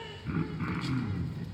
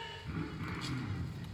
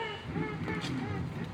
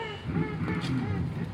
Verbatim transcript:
(no speech)